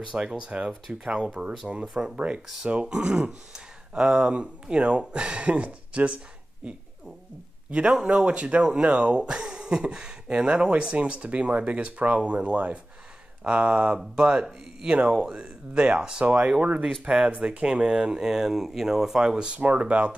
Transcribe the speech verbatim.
motorcycles have two calipers on the front brakes. So, um, you know, just, you don't know what you don't know, and that always seems to be my biggest problem in life. Uh, but, you know, yeah, so I ordered these pads, they came in, and, you know, if I was smart about